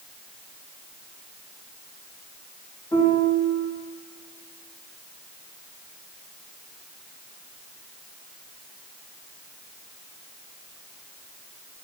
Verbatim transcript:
(no speech)